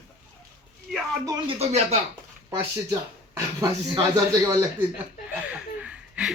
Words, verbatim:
या दोन घेतो मी आता पाचशेच्या पाचशे हजारच्या घ्यावं लागतील.